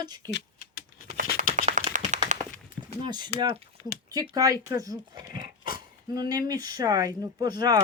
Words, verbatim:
На шляпку. Тікай, кажу. Ну не мішай, ну пожалуйста.